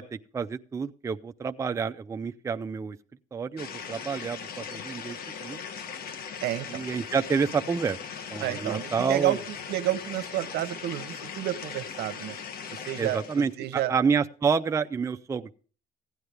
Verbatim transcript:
ter que fazer tudo, porque eu vou trabalhar, eu vou me enfiar no meu escritório, eu vou trabalhar, vou fazer vender isso tudo. É, então. E a gente já teve essa conversa. Então, É, então, que Natal legal que legal que na sua casa, pelo visto, tudo é conversado, né. Ou seja Exatamente. você já A a minha sogra e meu sogro